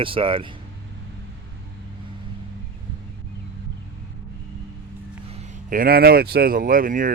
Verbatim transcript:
This side. And I know it says eleven years.